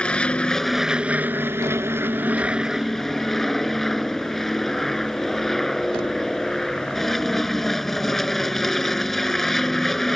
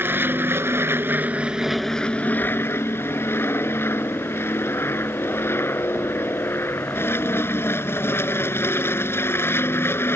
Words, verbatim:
(no speech)